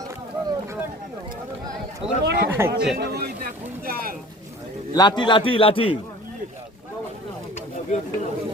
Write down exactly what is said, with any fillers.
লাঠি লাঠি লাঠি